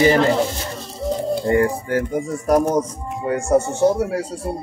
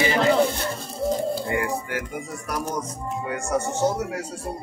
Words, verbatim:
Este, entonces estamos pues a sus órdenes. Es un